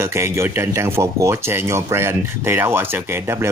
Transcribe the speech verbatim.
thực hiện dựa trên trang phục của Daniel Bryan thì đấu ở sự kiện W